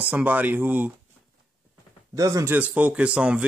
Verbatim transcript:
somebody who doesn't just focus on